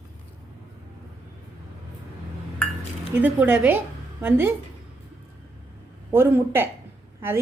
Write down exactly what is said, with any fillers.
இது கூடவே வந்து ஒரு முட்டை